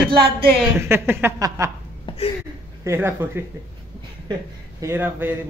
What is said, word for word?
लादे हेरा फेरी हेरा फेरी